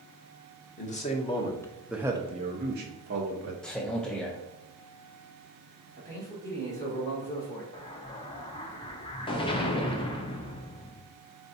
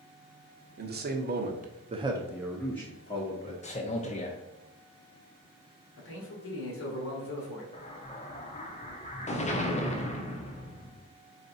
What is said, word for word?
In the same moment, the head of the Aruj, followed by... C'est non trier. Wat een voet die is over man veel voor.